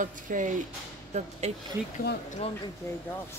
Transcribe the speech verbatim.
Dat jij, dat ik friet dronk en jij dat.